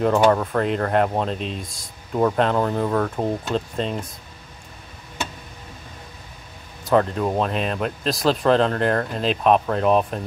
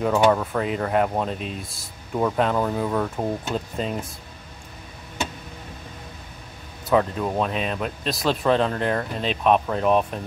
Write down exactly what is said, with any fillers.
Go to Harbor Freight or have one of these door panel remover tool clip things. It's hard to do with one hand, but this slips right under there and they pop right off, and